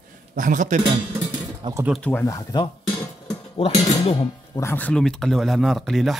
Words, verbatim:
راح نغطي الان على القدور تاعنا هكذا، وراح ندير لهم وراح نخليهم يتقلوا على نار قليله